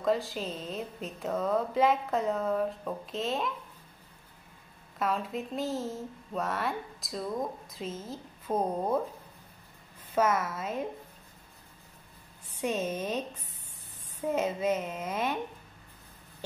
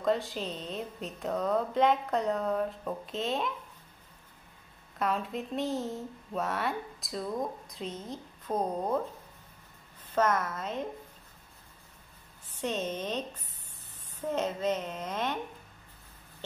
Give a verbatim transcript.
circle shape with a black color. Okay, count with me. One, two, three, four, five, six, seven,